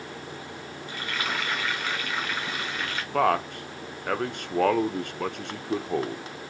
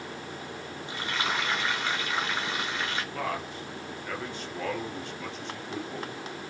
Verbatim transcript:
Fox, having swallowed as much as he could hold,